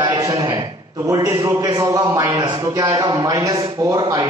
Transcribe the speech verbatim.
direction है तो voltage drop कैसा होगा माइनस, तो क्या आएगा माइनस फोर आई